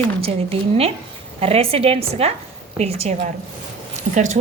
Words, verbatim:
ఉంచేది. దీన్నే రెసిడెన్స్గా పిలిచేవారు. ఇక్కడ